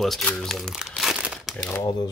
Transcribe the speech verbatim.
blisters and, you know, all those